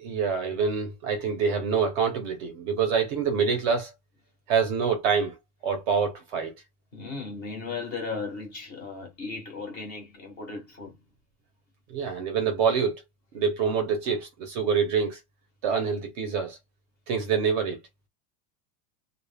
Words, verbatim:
Yeah, even I think they have no accountability because I think the middle class has no time or power to fight. Mm, meanwhile, there are rich uh, eat organic imported food. Yeah, and even the Bollywood, they promote the chips, the sugary drinks, the unhealthy pizzas, things they never eat.